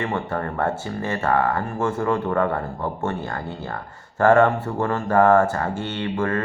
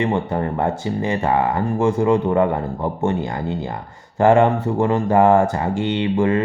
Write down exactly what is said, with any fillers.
못하면 마침내 다 한 곳으로 돌아가는 것뿐이 아니냐. 사람 수고는 다 자기 입을